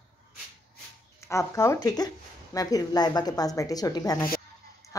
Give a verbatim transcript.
आप खाओ, ठीक है। मैं फिर लाइबा के पास बैठी, छोटी बहना के।